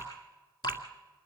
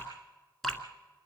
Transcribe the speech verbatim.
(no speech)